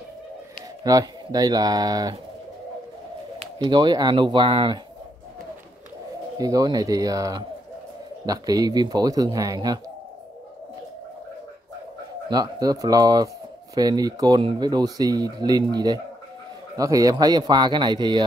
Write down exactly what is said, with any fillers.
Rồi, đây là cái gối Anova này. Cái gối này thì đặc trị viêm phổi thương hàn ha. Đó, tức là Phenicol với Doxylin gì đây. Đó thì em thấy em pha cái này thì